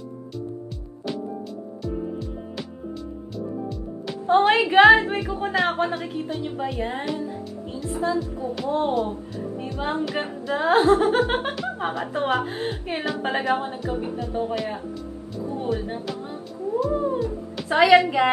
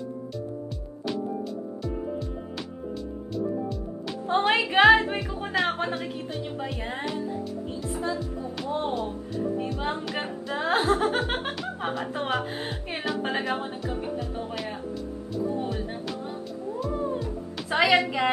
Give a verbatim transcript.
Oh my God! May kuko na ako. Nakikita niyo ba yan? Instant kuko. Diba? Ang ganda. Nakakatuwa. Ngayon lang talaga ako nagkabit na to. Kaya cool. Napaka-cool. So, ayan guys.